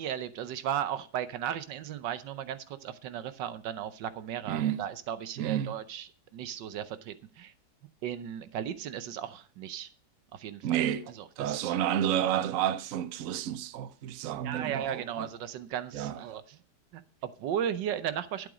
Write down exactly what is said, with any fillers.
erlebt. Also ich war auch bei Kanarischen Inseln, war ich nur mal ganz kurz auf Teneriffa und dann auf La Gomera. Mhm. Da ist, glaube ich, äh, Deutsch nicht so sehr vertreten. In Galicien ist es auch nicht, auf jeden Fall. Nee, also, das, das ist so eine andere Art, Art von Tourismus auch, würde ich sagen. Ja, ja, ja, genau. Also das sind ganz... Ja. Also, obwohl hier in der Nachbarschaft